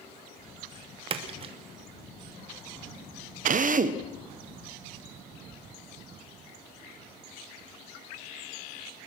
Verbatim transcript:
(no speech)